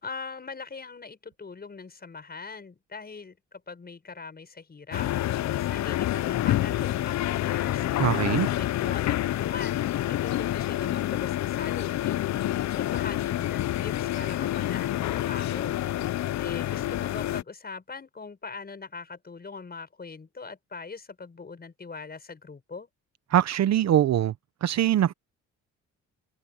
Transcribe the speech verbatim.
Ah, malaki ang naitutulong ng samahan dahil kapag may karamay sa hirap, mas nagiging magaan ang pakikipagtulungan sa mga Okey. proyekto at tulungan. Natutulungan din na lumabas ng sali at magkaroon ng ayos kahit wala ang trabaho. Eh, gusto mo bang pag-usapan kung paano nakakatulong ang mga kwento at payo sa pagbuo ng tiwala sa grupo? Actually, oo. Kasi